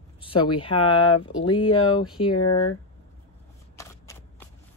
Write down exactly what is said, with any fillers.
So we have Leo here.